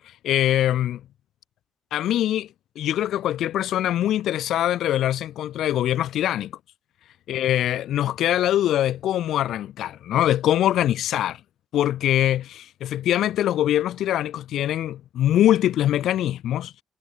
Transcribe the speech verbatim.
Eh, a mí, yo creo que cualquier persona muy interesada en rebelarse en contra de gobiernos tiránicos, eh, nos queda la duda de cómo arrancar, ¿no? De cómo organizar, porque efectivamente los gobiernos tiránicos tienen múltiples mecanismos